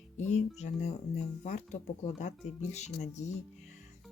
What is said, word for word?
і вже не, не варто покладати більші надії